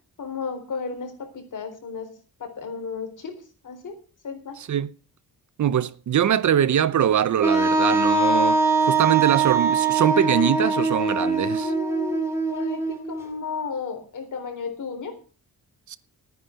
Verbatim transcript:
como comer unas papitas, unas pata- unos chips, así, sin más. Sí. Bueno, pues yo me atrevería a probarlo, la verdad. No. Justamente las hormigas. ¿Son pequeñitas o son grandes? Ponle que como el tamaño de tu uña.